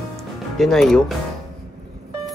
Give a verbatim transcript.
出ないよ。